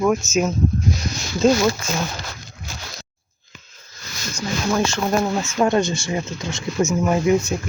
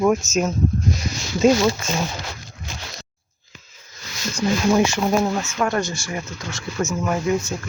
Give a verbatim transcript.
Дивоцін. Дивоцін. Думаю, що мене не насварить, що я тут трошки познімаю. Дивіться, як